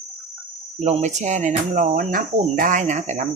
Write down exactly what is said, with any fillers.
ลงไปแช่ในน้ำร้อนน้ำอุ่นได้นะแต่น้ำ